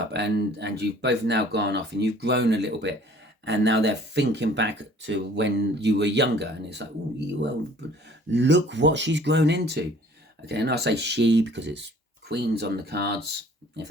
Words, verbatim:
up and, and you've both now gone off and you've grown a little bit, and now they're thinking back to when you were younger, and it's like, oh, well, look what she's grown into. Okay, and I say she because it's Queen's on the cards. If